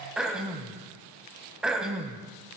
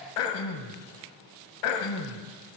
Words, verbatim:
(no speech)